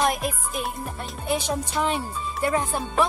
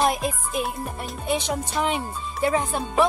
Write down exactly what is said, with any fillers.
It's in, in Asian time. There are some